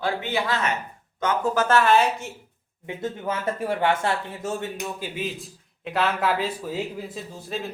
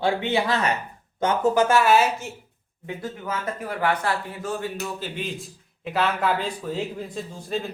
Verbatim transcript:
और बी यहाँ है, तो आपको पता है कि विद्युत विभवांतर की परिभाषा कि दो बिंदुओं के बीच एकांक आवेश को एक बिंदु से दूसरे बिंदु